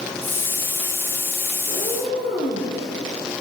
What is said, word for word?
(no speech)